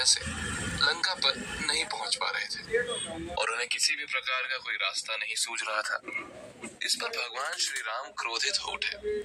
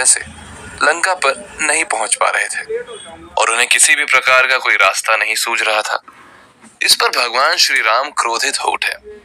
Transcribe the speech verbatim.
से लंका पर नहीं पहुंच पा रहे थे और उन्हें किसी भी प्रकार का कोई रास्ता नहीं सूझ रहा था। इस पर भगवान श्री राम क्रोधित हो उठे